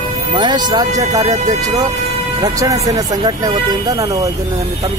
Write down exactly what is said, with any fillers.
ಮಹೇಶ್ ರಾಜ್ಯ ಕಾರ್ಯಾಧ್ಯಕ್ಷರು ರಕ್ಷಣಾ ಸೇನೆ ಸಂಘಟನೆ ವತಿಯಿಂದ ನಾನು ಇದನ್ನು ತಮಗೆ